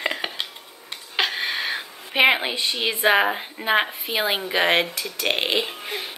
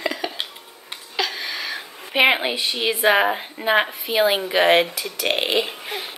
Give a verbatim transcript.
Apparently she's uh, not feeling good today.